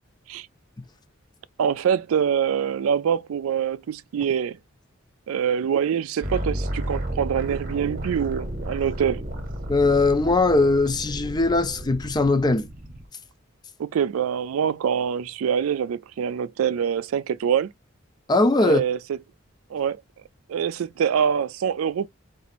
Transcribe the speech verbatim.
En fait, euh, là-bas, pour euh, tout ce qui est euh, loyer, je sais pas toi si tu comptes prendre un Airbnb ou un hôtel. Euh, moi, euh, si j'y vais là, ce serait plus un hôtel. Ok, ben moi, quand je suis allé, j'avais pris un hôtel euh, cinq étoiles. Ah ouais, Et c'est, ouais, et c'était à cent euros